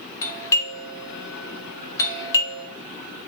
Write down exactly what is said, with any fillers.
(no speech)